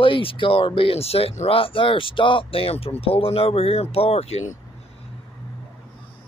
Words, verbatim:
Police car being sitting right there stopped them from pulling over here and parking.